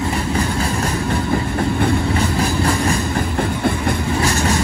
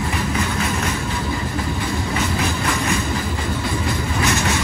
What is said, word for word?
(no speech)